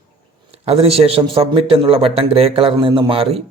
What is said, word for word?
അതിനുശേഷം സബ്മിറ്റ് എന്നുള്ള button grey കളറിൽ നിന്ന് മാറി